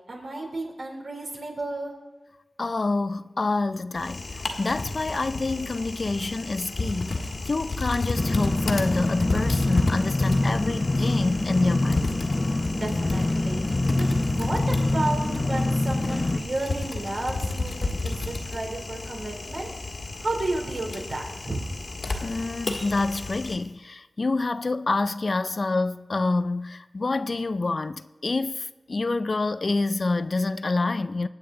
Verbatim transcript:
Am I being unreasonable? Oh, all the time. That's why I think communication is key. You can't just hope for the other person understand everything in your mind. Definitely. But what about when someone really loves you but isn't ready for commitment? How do you deal with that? Mm, that's tricky. You have to ask yourself, um, what do you want? If your girl is uh, doesn't align, you know.